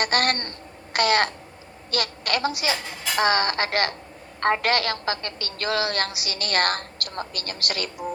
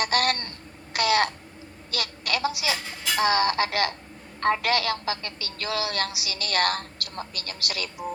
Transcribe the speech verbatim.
kan kayak ya, ya emang sih uh, ada ada yang pakai pinjol yang sini ya cuma pinjam seribu